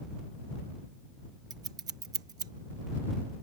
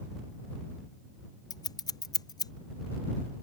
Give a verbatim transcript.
(no speech)